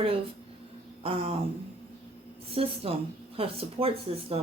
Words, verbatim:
of um, system, her support system